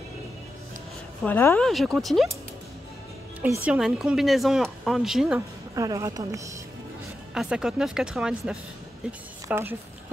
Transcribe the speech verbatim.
Voilà, je continue. Ici, on a une combinaison en jean. Alors, attendez. À cinquante-neuf quatre-vingt-dix-neuf. Alors, je vais